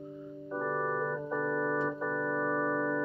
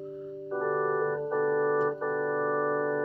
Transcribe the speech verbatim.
(no speech)